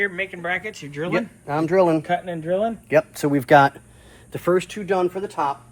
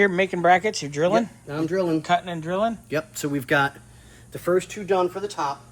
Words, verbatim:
You're making brackets, you're drilling? Yep, I'm drilling. Cutting and drilling? Yep, so we've got the first two done for the top.